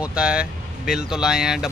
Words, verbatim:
होता है, बिल तो लाए हैं,